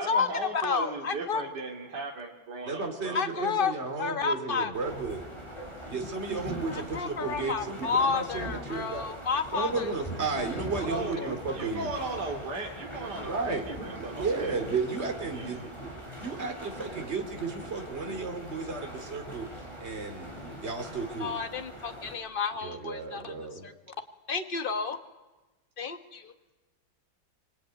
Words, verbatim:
talking about. I grew up. That's what I'm saying. I grew up around my brotherhood. Yeah, some of your homeboys are pushing up on games. Some people are sharing the truth. My father. Alright, you know what? Your homeboys gonna fuck with you. You going on a rant? You going on a rant? Yeah, yeah. You acting, you acting fucking guilty because you fucked one of your homeboys out of the circle and y'all still cool. No, I didn't fuck any of my homeboys out of the circle. Thank you though. Thank you.